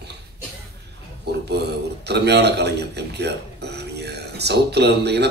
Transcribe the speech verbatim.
ஒரு ஒரு திறமையான கலைஞர் எம்கேஆர். நீங்கள் சவுத்தில் இருந்தீங்கன்னா